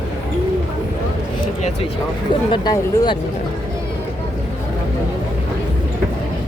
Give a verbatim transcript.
ขึ้นบันไดเลื่อน